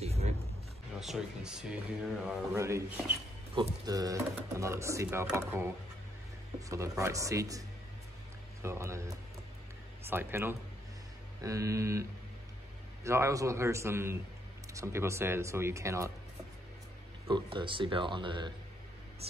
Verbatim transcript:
So you can see here, I already put the another seatbelt buckle for the right seat, so on the side panel. And I also heard some some people say so you cannot put the seatbelt on the